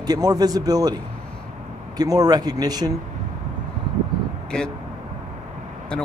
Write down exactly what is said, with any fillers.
Get more visibility. Get more recognition. Get